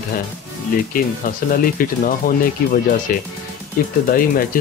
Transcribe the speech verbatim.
हैं, लेकिन हसन अली फिट ना होने की वजह से इब्तदाई मैचेस